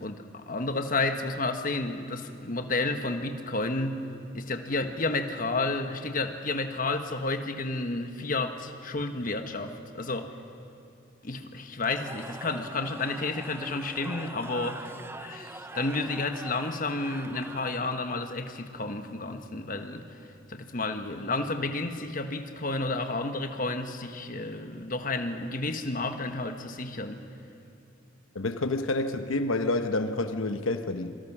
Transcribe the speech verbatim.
Und andererseits muss man auch sehen, das Modell von Bitcoin ist ja diametral, steht ja diametral zur heutigen Fiat-Schuldenwirtschaft. Also ich, ich weiß es nicht, das kann, das kann schon, deine These könnte schon stimmen, aber dann würde jetzt langsam in ein paar Jahren dann mal das Exit kommen vom Ganzen, weil ich sag jetzt mal, langsam beginnt sich ja Bitcoin oder auch andere Coins sich äh, doch einen gewissen Markteinhalt zu sichern. Der Bitcoin wird es kein Exit geben, weil die Leute damit kontinuierlich Geld verdienen.